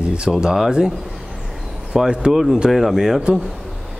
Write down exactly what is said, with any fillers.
de soldagem, faz todo um treinamento